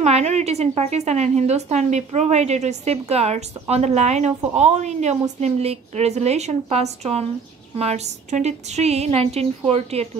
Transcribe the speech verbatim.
Minorities in Pakistan and Hindustan be provided with safeguards on the line of All India Muslim League resolution passed on March twenty-third, nineteen forty-eight.